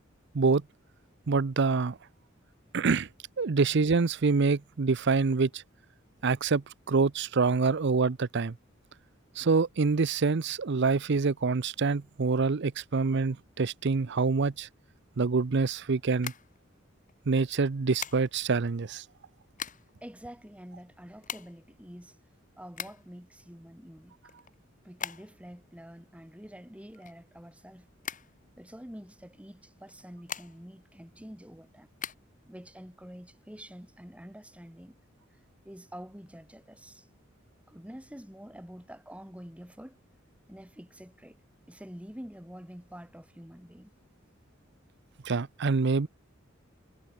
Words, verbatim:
Both, but the decisions we make define which accept growth stronger over the time. So, in this sense, life is a constant moral experiment testing how much the goodness we can nature despite challenges. Exactly, and that adaptability is uh, what makes human unique. We can reflect, learn, and re- redirect ourselves. It all means that each person we can meet can change over time, which encourage patience and understanding is how we judge others. Goodness is more about the ongoing effort than a fixed trait. It's a living, evolving part of human being. Yeah, and maybe